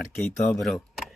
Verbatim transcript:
Marquei, bro.